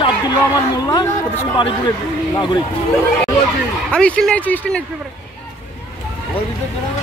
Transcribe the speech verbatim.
আব্দুল রহমান মোল্লা, প্রতিষ্ঠান বাড়িপুরের নাগরিক। আমি স্টিল নিয়েছি, স্টিল নিয়েছি।